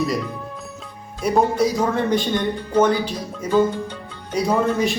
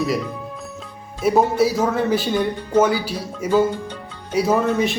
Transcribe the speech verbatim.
দিবেন। এবং এই ধরনের মেশিনের কোয়ালিটি এবং এই ধরনের মেশিন